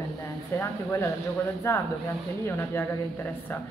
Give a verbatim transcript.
C'è anche quella del gioco d'azzardo, che anche lì è una piaga che interessa